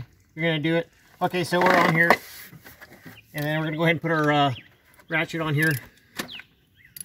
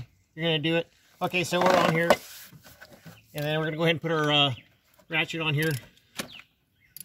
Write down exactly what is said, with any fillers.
you're going to do it. Okay, so we're on here. And then we're going to go ahead and put our uh, ratchet on here.